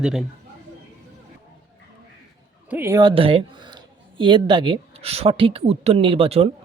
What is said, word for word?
দেবেন। তো এই অধ্যায়ে এর দাগে সঠিক উত্তর নির্বাচন